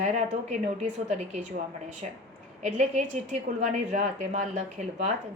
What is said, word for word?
જાહેરાતો કે નોટિસો તરીકે જોવા મળે છે. એટલે કે ચિઠ્ઠી ખોલવાની રાહ તેમાં લખેલ વાત